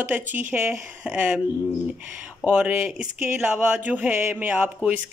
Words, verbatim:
बहुत अच्छी है। और इसके अलावा जो है मैं आपको इस